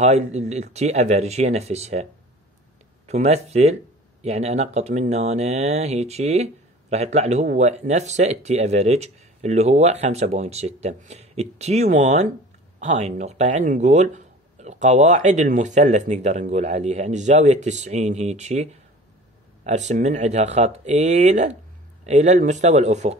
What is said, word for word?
هاي التي افرج هي نفسها تمثل، يعني انقط منه انا هيجي راح يطلع لي هو نفسه التي افرج اللي هو خمسة فاصلة ستة. التي واحد هاي النقطة، يعني نقول قواعد المثلث نقدر نقول عليها، يعني الزاوية تسعين هيجي ارسم من عندها خط الى الى المستوى الافقي،